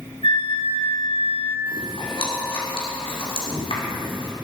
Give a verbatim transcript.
(no speech)